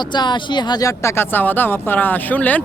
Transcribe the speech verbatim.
পঁচাশি হাজার টাকা চাওয়া দাম আপনারা শুনলেন।